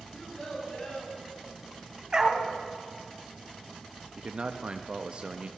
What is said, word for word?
He could not find fault with Sonia.